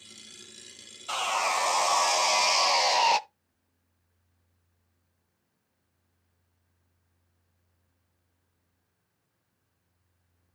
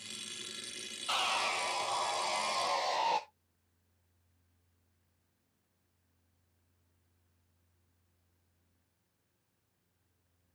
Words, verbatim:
(no speech)